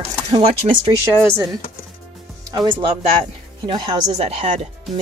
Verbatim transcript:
I watch mystery shows and I always loved that, you know, houses that had